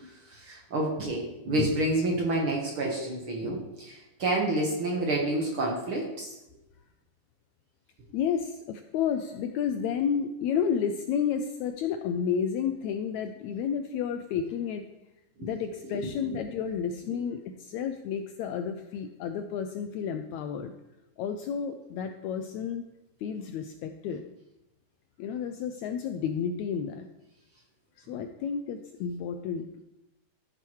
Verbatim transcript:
Okay, which brings me to my next question for you. Can listening reduce conflicts? Yes, of course, because then, you know, listening is such an amazing thing that even if you're faking it, that expression that you're listening itself makes the other feel, other person feel empowered. Also, that person feels respected. You know, there's a sense of dignity in that. So I think it's important.